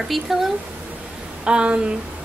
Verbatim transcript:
Sharpie pillow. Um,